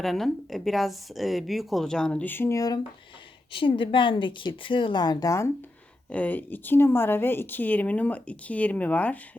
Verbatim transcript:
Aranın biraz büyük olacağını düşünüyorum. Şimdi bendeki tığlardan iki numara ve iki yirmi var.